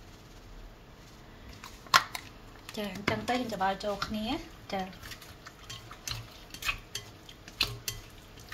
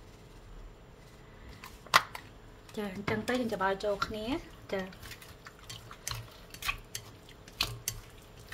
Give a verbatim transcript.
chà chẳng tới cho bao châu nghe chà